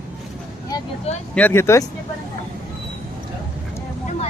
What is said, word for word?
यात घेतोयस?